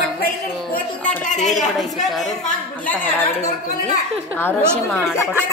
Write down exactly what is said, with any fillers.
పేరు కూడా ఇస్తారు. అంత హడావిడి ఉంటుంది. ఆ రోజు మా ఆడపడుచు